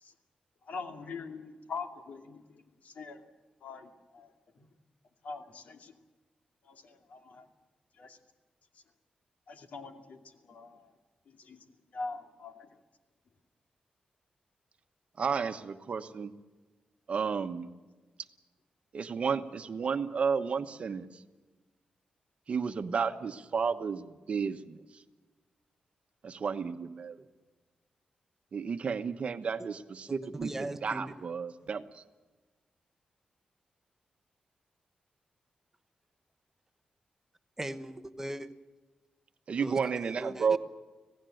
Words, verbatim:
I don't hear you probably anything you said regarding uh, a conversation. You know what I'm saying? I don't have objections to what you said. I just don't want to get to uh, get Jesus down already. I'll answer the question. Um, it's one. It's one. Uh, one sentence. He was about his father's business. That's why he didn't get married. He, he came. He came down here specifically to die for us. That was. Hey, are you going in and out, bro?